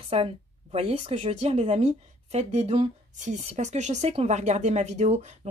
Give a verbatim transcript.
personne. Vous voyez ce que je veux dire, les amis? Faites des dons. Si, c'est parce que je sais qu'on va regarder ma vidéo. Donc